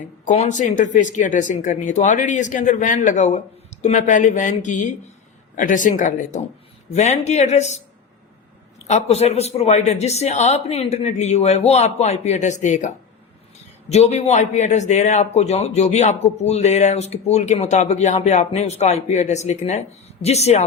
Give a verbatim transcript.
कौन से इंटरफेस की एड्रेसिंग करनी है। तो ऑलरेडी इसके अंदर वैन लगा हुआ है, तो मैं पहले वैन की ही एड्रेसिंग कर लेता हूं। वैन की एड्रेस आपको सर्विस प्रोवाइडर जिससे आपने इंटरनेट लिया हुआ है वो आपको आईपी एड्रेस देगा। जो भी वो आईपी एड्रेस दे रहा है आपको, जो जो भी आपको पूल दे रहा है उसके पूल के मुताबिक यहाँ पे आपने उसका आईपी एड्रेस लिखना है जिससे आप